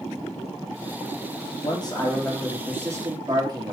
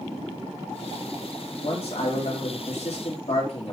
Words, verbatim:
Once I remember the persistent barking